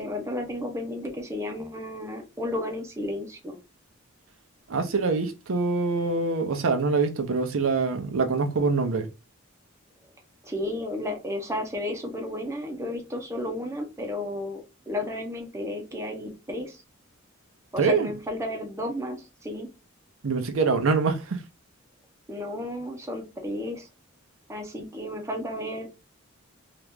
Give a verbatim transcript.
Otra la tengo pendiente que se llama Un lugar en silencio. Ah, sí la he visto. O sea, no la he visto, pero sí la, la conozco por nombre. Sí, la- o sea, se ve súper buena. Yo he visto solo una, pero la otra vez me enteré que hay tres. O sea, que ¿Tres? me falta ver dos más, sí. Yo pensé que era un arma. No, son tres. Así que me falta ver